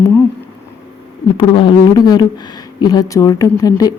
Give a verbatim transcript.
ఇప్పుడు వాళ్ళ అల్లుడు గారు ఇలా చూడటం కంటే